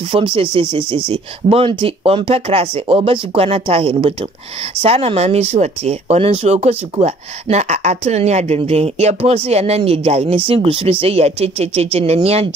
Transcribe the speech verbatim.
fom se se se se se bonti on pe krase obasukwa na tahe nbotom sana mami so ote ono nso okosukua na atono ne adwendwen ye pose ye na ne gyae ne singusuru se ye chechecheche na ne